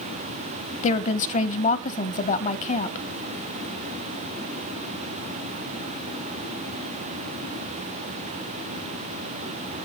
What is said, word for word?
There had been strange moccasins about my camp.